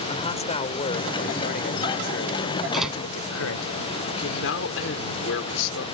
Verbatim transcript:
a hostile word starting a lecture. Great. Now, and where we start.